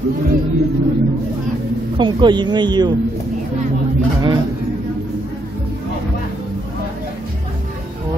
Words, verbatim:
Không có gì ngay nhiều. À.